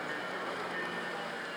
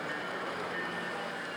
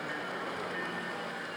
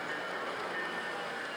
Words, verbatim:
(no speech)